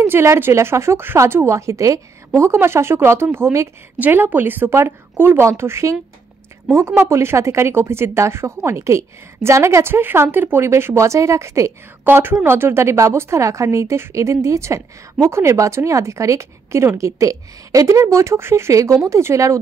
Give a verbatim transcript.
জেলার জেলা শাসক সাজু ওয়াহিদে, মহকুমা শাসক রতন ভৌমিক, জেলা পুলিশ সুপার কুলবন্ত সিং, মহকুমা পুলিশ আধিকারিক অভিজিৎ দাস সহ অনেকেই। জানা গেছে, শান্তির পরিবেশ বজায় রাখতে কঠোর নজরদারি ব্যবস্থা রাখার নির্দেশ এদিন দিয়েছেন মুখ্য নির্বাচনী আধিকারিক কিরণ গিত্তে। এদিনের বৈঠক শেষে গোমতী জেলার